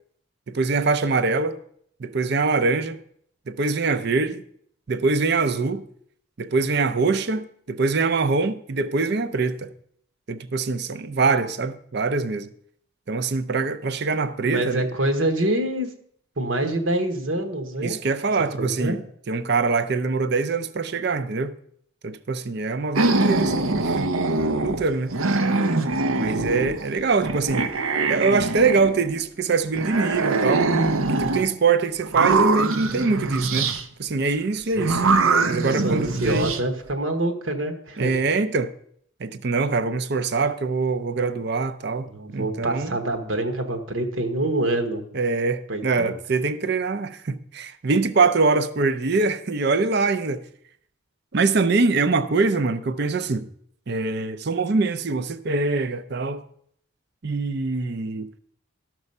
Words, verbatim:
depois vem a faixa amarela, depois vem a laranja, depois vem a verde, depois vem a azul, depois vem a roxa, depois vem a marrom e depois vem a preta. Então, tipo assim, são várias, sabe? Várias mesmo. Então, assim, para para chegar na preta, Mas é coisa de por mais de dez anos, isso né? que eu ia Se falar, tipo for assim, ver. tem um cara lá que ele demorou dez anos para chegar, entendeu? Então, tipo assim, é uma vida inteira, assim, lutando, né? Mas é, é legal, tipo assim, é- eu acho até legal ter disso, porque você vai subindo de nível e tal. Porque, tipo, tem esporte aí que você faz e meio que não tem muito disso, né? Tipo assim, é isso e é isso. Mas A agora pessoa quando tem. ansiosa fica maluca, né? É, então. É tipo, não, cara, vou me esforçar porque eu vou, vou graduar e tal. Não vou passar Então, da branca para preta em um ano. é. Não, Coitado. você tem que treinar vinte e quatro horas por dia e olhe lá ainda. Mas também é uma coisa, mano, que eu penso assim. É, são movimentos que você pega tal. E